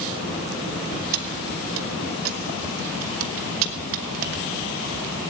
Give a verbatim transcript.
(no speech)